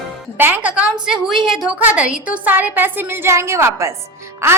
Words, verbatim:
Bank account से हुई है धोखाधड़ी तो सारे पैसे मिल जाएंगे वापस।